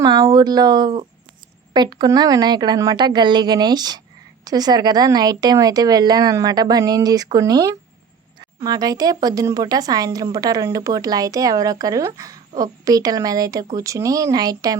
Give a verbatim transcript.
మా ఊర్లో పెట్టుకున్న వినాయకుడు అనమాట, గల్లీ గణేష్. చూసారు కదా, నైట్ టైం అయితే వెళ్ళాను అనమాట బన్నీని తీసుకుని. మాకైతే పొద్దున పూట సాయంత్రం పూట రెండు పూటలు అయితే ఎవరొకరు ఒక పీటల మీద అయితే కూర్చుని నైట్ టైం